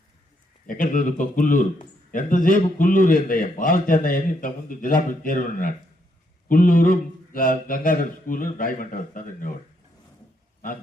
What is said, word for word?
ఎక్కడ కుల్లూరు, ఎంతసేపు కుల్లూరు ఏందయ్యా, బాలచెన్నయ్య అని ఇంతకుముందు జిల్లా చైర్మన్ ఉన్నాడు. కుల్లూరు గంగాధర్ స్కూలు రాయమంటారు సార్ అనేవాడు.